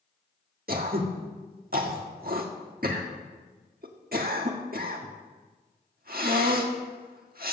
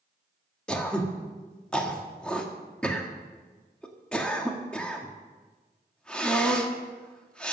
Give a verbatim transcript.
(no speech)